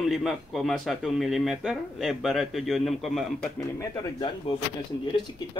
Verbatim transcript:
lima koma satu milimeter, lebarnya tujuh puluh enam koma empat milimeter, dan bobotnya sendiri sekitar